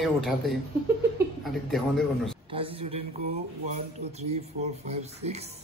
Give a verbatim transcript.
उठाते अलिक देखाउँदै गर्नुहोस् टाजी स्टुडेन्टको one two three four five six